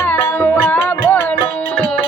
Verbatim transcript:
(no speech)